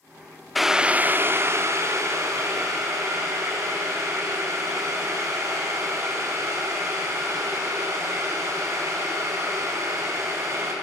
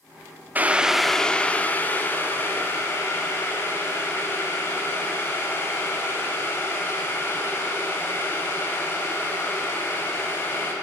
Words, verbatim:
(no speech)